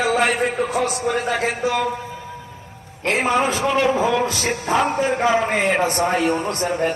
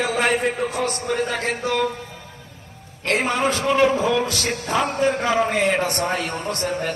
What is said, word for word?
একটু খোঁজ করে দেখেন তো, এই মানুষগুলোর ভুল সিদ্ধান্তের কারণে এটা